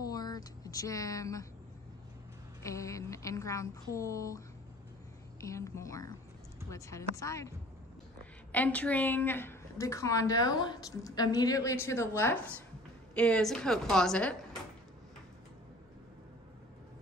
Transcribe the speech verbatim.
court, a gym, an in-ground pool, and more. Let's head inside. Entering the condo, immediately to the left is a coat closet.